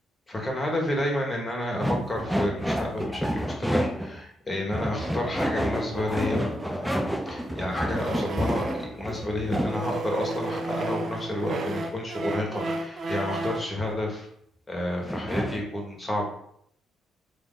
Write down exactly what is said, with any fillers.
فكان هدفي دايمًا إن أنا أفكّر في المستقبل بشكل مستمر، إن أنا أختار حاجة مناسبة ليّا، يعني حاجة أوصل لها مناسبة ليّا إن أنا هاقدر أصلًا أحققها وفي نفس الوقت ما تكونش مرهقة، يعني ما اختارش هدف آآ في حياتي يكون صعب.